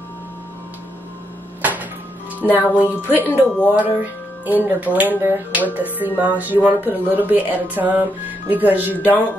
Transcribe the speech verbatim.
Now when you put in the water in the blender with the sea moss, you want to put a little bit at a time because you don't